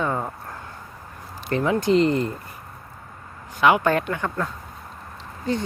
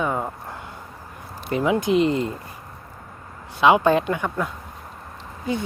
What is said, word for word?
เป็นวันที่สาวแปดนะครับนะ